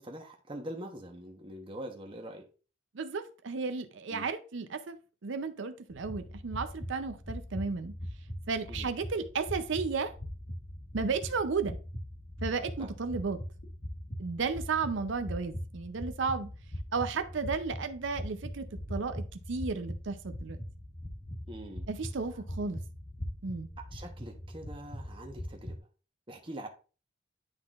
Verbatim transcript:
فده ح ده ده المغزى من من الجواز والّا إيه رأيِك؟ بالضبط، هي ال إمم. عارف للأسف زي ما أنت قُلت في الأول، إحنا العصر بتاعنا مختلف تمامًا، إمم. فالحاجات الأساسية ما بقِتش موجودة، فبقِت صح. متطلبات، ده اللي صعّب موضوع الجواز، يعني ده اللي صعّب أو حتى ده اللي أدّى لفكرة الطلاق الكتير اللي بتحصل دلوقتي. ما إمم. فيش توافق خالص. إمم. ع شكلِك كده عندِك تجربة، احكي لي ع